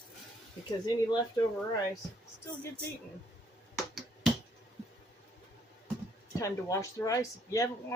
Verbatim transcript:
because any leftover rice still gets eaten. Time to wash the rice. If you haven't